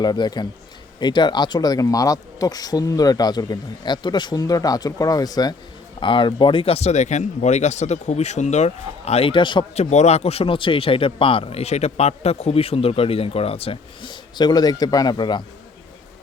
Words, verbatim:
দেখেন এইটার আঁচলটা দেখেন মারাত্মক সুন্দর একটা আঁচল, কিন্তু এতটা সুন্দর একটা আঁচল করা হয়েছে। আর বডি কাজটা দেখেন, বডি কাজটা তো খুবই সুন্দর। আর এটার সবচেয়ে বড় আকর্ষণ হচ্ছে এই শাড়িটার পাড়, এই শাড়িটার পাড়টা খুবই সুন্দর করে ডিজাইন করা আছে, সেগুলো দেখতে পারেন আপনারা।